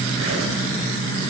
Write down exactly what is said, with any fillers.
(no speech)